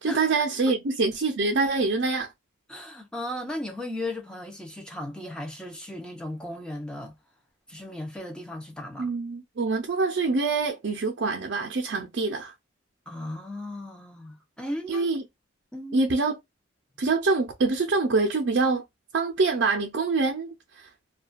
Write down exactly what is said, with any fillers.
就大家谁也不嫌弃谁，大家也就那样。嗯，那你会约着朋友一起去场地，还是去那种公园的，就是免费的地方去打吗？嗯，我们通常是约羽球馆的吧，去场地的，哦，哎，那因为嗯，也比较比较正，也不是正规，就比较方便吧。你公园